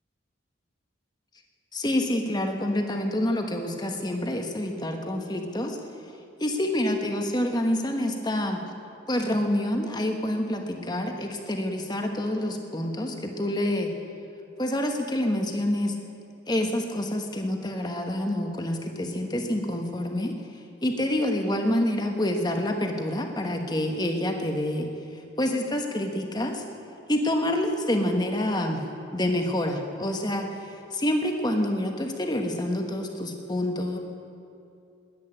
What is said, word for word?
Sí, sí, claro, completamente. Uno lo que busca siempre es evitar conflictos. Y sí, mira, te digo, si organizan esta, pues, reunión, ahí pueden platicar, exteriorizar todos los puntos que tú le, pues ahora sí que le menciones esas cosas que no te agradan o con las que te sientes inconforme. Y te digo, de igual manera, pues dar la apertura para que ella te dé, pues estas críticas y tomarlas de manera de mejora. O sea, siempre y cuando, mira, tú exteriorizando todos tus puntos